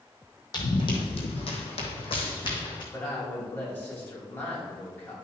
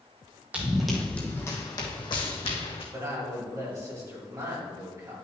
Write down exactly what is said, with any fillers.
But I wouldn't let a sister of mine go cotton.